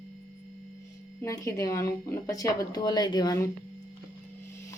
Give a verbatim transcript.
નાખી દેવાનું અને પછી આ બધું હલાવી દેવાનું.